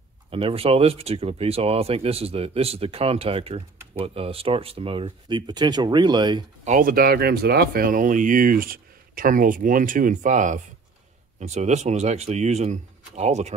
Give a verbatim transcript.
I never saw this particular piece. Oh, I think this is the this is the contactor, what uh, starts the motor. The potential relay, all the diagrams that I found only used terminals one, two, and five. And so this one is actually using all the terminals.